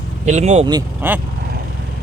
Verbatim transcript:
เห็นละโงกนี่ฮะ